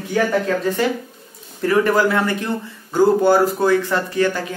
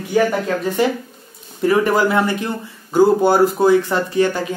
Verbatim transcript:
किया था कि अब जैसे पीरियड टेबल में हमने क्यों ग्रुप और उसको एक साथ किया था कि